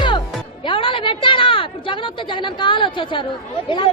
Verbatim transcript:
ఎవడాలో పెట్టాడా? ఇప్పుడు జగన్ వస్తే జగన్ కాలు వచ్చేసారు.